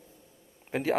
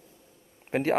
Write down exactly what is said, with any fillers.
wenn die